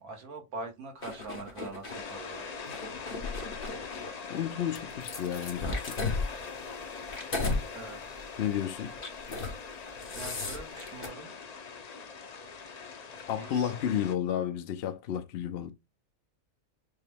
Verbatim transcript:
Acaba Biden'a karşı Amerika'da nasıl yaparlar? Unutulmuş gitmişti ya bence artık. Evet. Ne diyorsun? Abdullah Gül gibi oldu abi. Bizdeki Abdullah Gül gibi oldu.